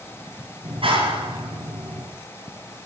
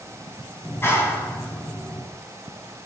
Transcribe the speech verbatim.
(no speech)